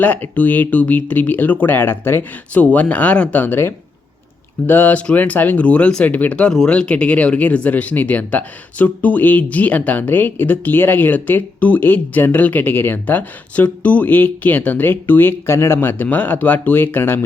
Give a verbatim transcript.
To A to B three B ಎಲ್ಲರೂ ಕೂಡ add ಆಗ್ತಾರೆ. ಸೊ ಒನ್ ಆರ್ ಅಂತ ಅಂದರೆ the students having rural certificate ಅಥವಾ ರೂರಲ್ ಕ್ಯಾಟಗರಿ ಅವರಿಗೆ ರಿಸರ್ವೇಷನ್ ಇದೆ ಅಂತ. ಸೊ ಟು ಎ ಜಿ ಅಂತ ಅಂದರೆ ಇದು ಕ್ಲಿಯರ್ ಆಗಿ ಹೇಳುತ್ತೆ ಟು ಎ ಜನರಲ್ ಕ್ಯಾಟಗರಿ ಅಂತ. ಸೊ ಟು ಎ ಕೆ ಅಂತಂದರೆ ಟು ಎ ಕನ್ನಡ ಮಾಧ್ಯಮ ಅಥವಾ ಟು ಎ ಕನ್ನಡ